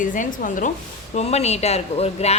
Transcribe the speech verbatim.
Designs வந்துடும். ரொம்ப நீட்டாக இருக்கும். ஒரு கிராண்ட்